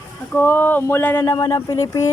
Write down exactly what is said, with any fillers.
Ako, umulan na naman ang Pilipinas.